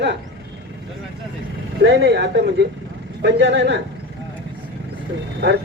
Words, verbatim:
नाही नाही आता म्हणजे पंजा नाही ना.